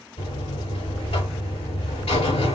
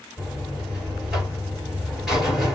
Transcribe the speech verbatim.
(no speech)